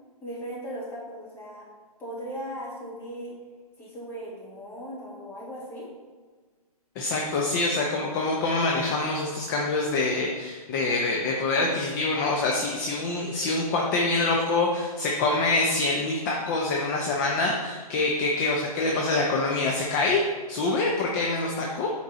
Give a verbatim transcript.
diferente los tacos, o sea, podría subir si sube limón o algo así. Exacto, sí, o sea, cómo, cómo, cómo manejamos estos cambios de, de, de poder adquisitivo, ¿no? O sea, si, si un, si un cuate bien loco se come cien mil tacos en una semana, ¿qué, qué, qué, o sea, qué le pasa a la economía? ¿Se cae? ¿Sube porque hay menos taco?